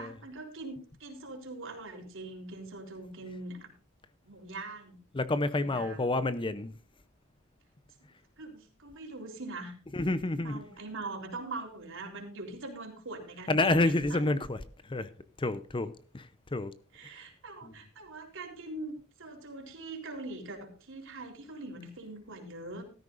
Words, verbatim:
มันก็กินกินโซจูอร่อยจริงกินโซจูกินหมูย่างแล้วก็ไม่ค่อยเมาเพราะว่ามันเย็นก็ไม่รู้สินะเมาไอเมาอ่ะมันต้องเมาอยู่แล้วมันอยู่ที่จำนวนขวดในการอันนั้นอันนั้นอยู่ที่จำนวนขวดถูกถูกถูกแต่ว่าการกินโซจูที่เกาหลีกับที่ไทยที่เกาหลีมันฟินกว่าเยอะ